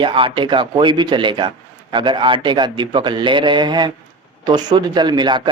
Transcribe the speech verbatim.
या आटे का, कोई भी चलेगा। अगर आटे का दीपक ले रहे हैं तो शुद्ध जल मिलाकर